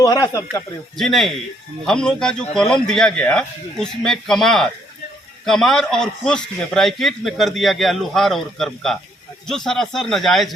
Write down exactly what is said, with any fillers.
दोहरा शब्द का प्रयोग जी नहीं, हम लोग का जो कॉलम दिया गया उसमें कमार कमार और पोस्ट में ब्रैकेट में कर दिया गया लोहार और कर्म का, जो सरासर नाजायज